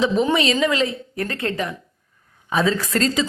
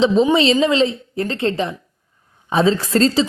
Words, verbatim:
அந்த பொம்மை என்ன விலை என்று கேட்டான். அதற்கு சிரித்து